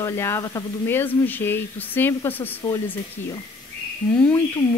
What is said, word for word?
olhava, tava do mesmo jeito, sempre com essas folhas aqui, ó. Muito, muito.